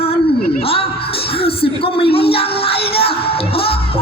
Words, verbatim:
ฮะห้าสิบก็ไม่มียังไงเนี่ย